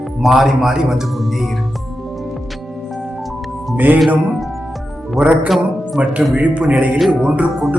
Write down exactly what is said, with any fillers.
மாறி மாறி வந்து கொண்டே இருக்கும். மேலும் உறக்கம் மற்றும் விழிப்பு நிலைகளில் ஒன்றுக்கொன்று